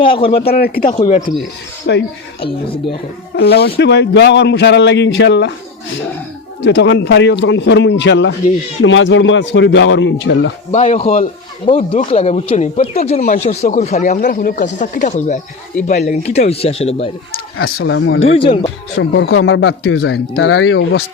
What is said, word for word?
দোয়া করবা তারা কিতা কইবা তুমি ভাই আল্লাহ দোয়া কর আল্লাহ বলতে ভাই দোয়া করমু সারার লাগি ইনশাআল্লাহ যতক্ষণ পারি তখন করমু ইনশাআল্লাহ নামাজ পড়মু কাজ করি দোয়া করমু ইনশাআল্লাহ ভাই হল বহুত দুঃখ লাগে বুঝছো নি প্রত্যেকজন মানুষের চকুর ফানি আপনারা কোনো কাছে থাক কিতা কইবা এই ভাই লাগি কিতা হইছে আসলে ভাই আসসালামু আলাইকুম দুইজন সম্পর্ক আমার বাতিও যায় তারারই অবস্থা